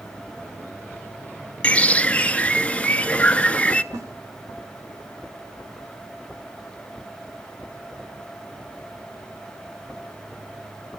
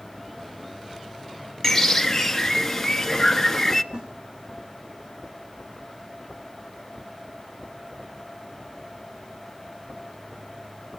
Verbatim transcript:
(no speech)